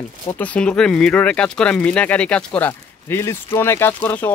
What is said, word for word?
কত সুন্দর করে মিররের কাজ করা, মিনাকারি কাজ করা, রিল স্টোনে কাজ করা।